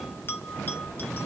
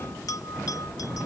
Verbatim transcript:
(no speech)